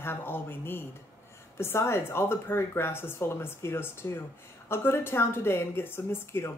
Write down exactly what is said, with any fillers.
have all we need. Besides, all the prairie grass is full of mosquitoes too. I'll go to town today and get some mosquito